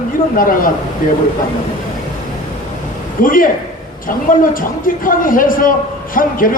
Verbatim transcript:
이런 나라가 되어버렸단 말이에요. 그게 정말로 정직하게 해서 한 결혼